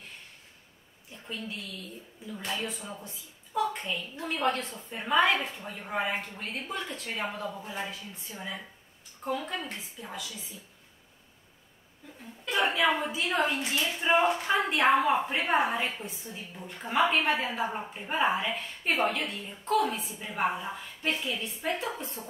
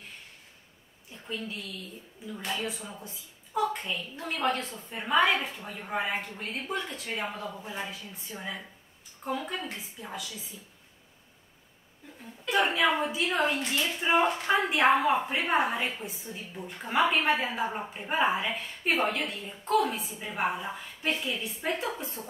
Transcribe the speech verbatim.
e quindi nulla, io sono così. Ok, non mi voglio soffermare perché voglio provare anche quelli di Bulk e ci vediamo dopo quella recensione. Comunque mi dispiace, sì. Torniamo di nuovo indietro, andiamo a preparare questo di Bulk, ma prima di andarlo a preparare vi voglio dire come si prepara, perché rispetto a questo